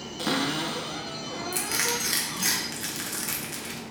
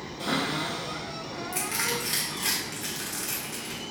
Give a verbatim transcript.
(no speech)